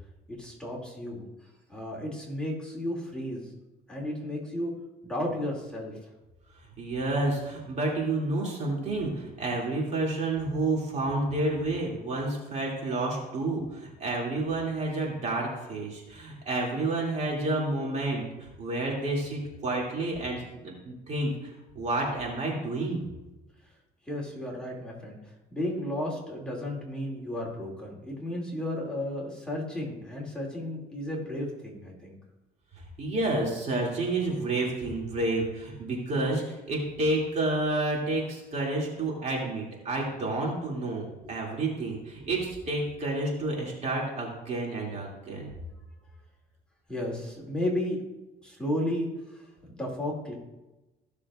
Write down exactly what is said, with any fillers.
it stops you, uh, it makes you freeze, and it makes you doubt yourself. Yes, but you know something? Every person who found their way once felt lost too. Everyone has a dark phase. Everyone has a moment where they sit quietly and think, what am I doing? Yes, you are right, my friend. Being lost doesn't mean you are broken. It means you are uh, searching, and searching is a brave thing, I think. Yes, searching is brave thing, brave because it take uh, takes courage to admit I don't know everything. It takes courage to start again and again. Yes, maybe slowly the fog